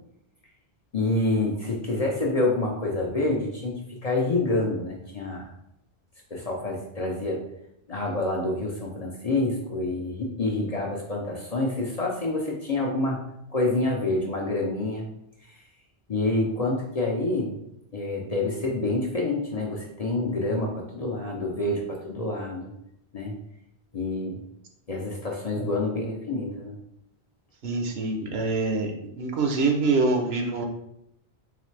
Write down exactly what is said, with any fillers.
E se quisesse ver alguma coisa verde, tinha que ficar irrigando, né? Tinha, esse pessoal faz, trazia água lá do Rio São Francisco e irrigava as plantações, e só assim você tinha alguma coisinha verde, uma graminha. E quanto que aí é, deve ser bem diferente, né? Você tem grama para todo lado, verde para todo lado, né? E, e as estações do ano bem definidas, né? Sim, sim. É, inclusive eu vi no,